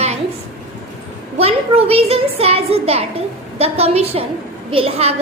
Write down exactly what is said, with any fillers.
Thanks. One provision says that the Commission will have